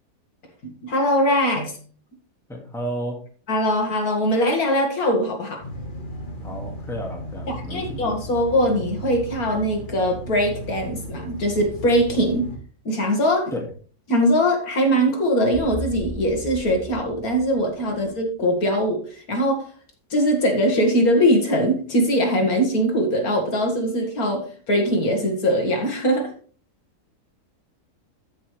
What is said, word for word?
Hello Rex。对，Hello，Hello Hello，我们来聊聊跳舞好不好？好，可以啊，这样，对啊，因为你有说过你会跳那个 break dance 嘛，就是 breaking。你想说对，想说还蛮酷的，因为我自己也是学跳舞，但是我跳的是国标舞，然后就是整个学习的历程其实也还蛮辛苦的。然后我不知道是不是跳 breaking 也是这样。